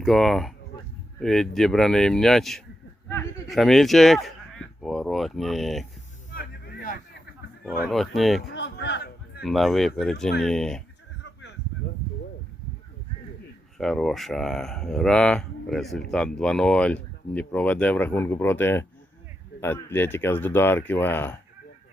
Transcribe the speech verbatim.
Відібраний м'яч. Шамільчик. Воротник. Воротник. На випередженні. Хороша гра. Результат два ноль. Дніпро веде в рахунку проти Атлетика з Дударкова.